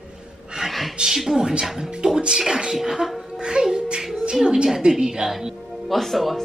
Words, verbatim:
基本上都지각이야. 하여튼 여자들이라니. 왔어 왔어.